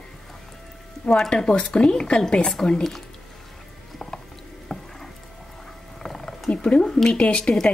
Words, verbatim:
Water పోసుకొని కలిపేసుకోండి. ఇప్పుడు మీ టేస్ట్కి